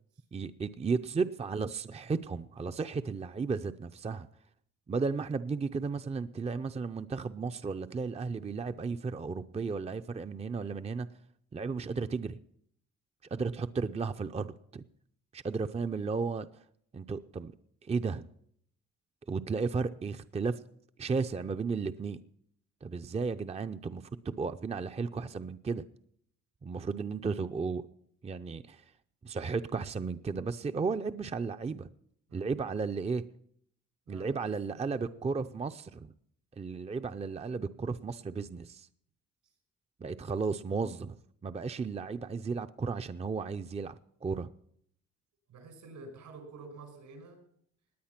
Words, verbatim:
ي- يتصرف على صحتهم، على صحة اللعيبة ذات نفسها. بدل ما احنا بنيجي كده مثلا تلاقي مثلا منتخب مصر ولا تلاقي الاهلي بيلاعب اي فرقة اوروبية ولا اي فرقة من هنا ولا من هنا، اللعيبة مش قادرة تجري، مش قادرة تحط رجلها في الارض، مش قادرة، فاهم اللي هو انتوا طب ايه ده؟ وتلاقي فرق اختلاف شاسع ما بين الاتنين. طب ازاي يا جدعان؟ انتوا المفروض تبقوا واقفين على حيلكوا احسن من كده، والمفروض ان انتوا تبقوا يعني صحتكم احسن من كده. بس هو العيب مش على اللعيبه، العيب على اللي ايه، العيب على اللي قلب الكرة في مصر، العيب على اللي قلب الكرة في مصر بيزنس. بقيت خلاص موظف، ما بقاش اللعيب عايز يلعب كرة عشان هو عايز يلعب كرة. بحس ان اتحاد الكوره في مصر هنا